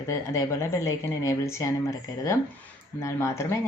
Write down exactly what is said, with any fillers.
അതേപോലെ bell icon enable ചെയ്യാനും മറക്കരുത്. എന്നാൽ മാത്രമേ